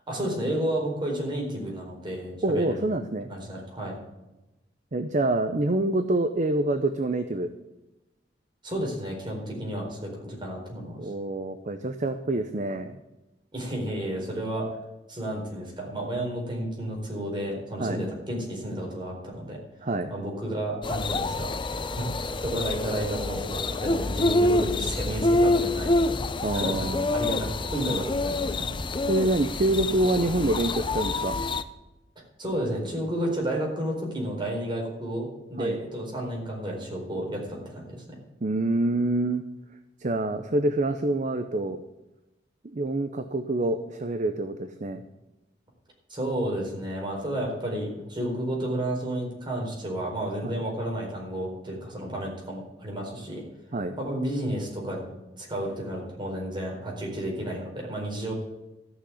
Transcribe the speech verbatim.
あ、そうですね。英語は僕は一応ネイティブなので喋おお、そうなんですね。る感じになると。はい。え、じゃあ、日本語と英語がどっちもネイティブ。そうですね。基本的にはそういう感じかなと思います。おお、これめちゃくちゃかっこいいですね。いやいやいや、それは、そうなんていうんですか。まあ、親の転勤の都合で、その住んでた、はい。現地に住んでたことがあったので、まあ、はい。僕が、なんていうんですか。人からいただいたものを、あれを自分で努力して身につけたわけじゃないので、あそれはあの、ありがたあ。く、運が良かったなと思います。それ何中国語は日本で勉強したんですか？そうですね。中国語一応大学の時の第二外国語で、えはい。っと、さんねんかんぐらい中国語をやってたって感じですね。うーん。じゃあ、それでフランス語もあると、よんカ国語喋れるということですね。そうですね。まあ、ただやっぱり中国語とフランス語に関しては、まあ全はい。然わからない単語っていうかその場面とかもありますし、はい。まあ、ビジネスとかに使うってなるともう全然太刀打ちできないので、まあ日常